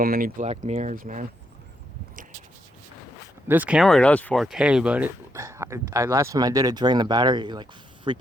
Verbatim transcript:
So many black mirrors, man. This camera does four K, but it, I, I last time I did it, drained the battery like